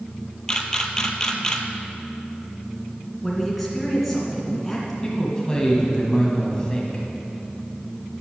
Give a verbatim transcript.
When we experience something, we act. People play to learn how to think.